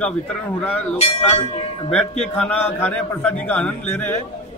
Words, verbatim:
का वितरण हो रहा है। लोग बेठ के खाना खा रहे हैं, प्रसाद जी का आनंद ले रहे हैं।